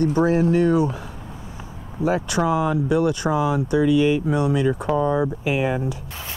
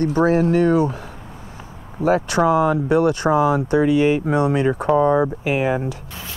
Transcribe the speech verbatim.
The brand new Lectron Billatron thirty-eight millimeter carb and